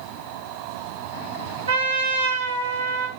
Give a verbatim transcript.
(no speech)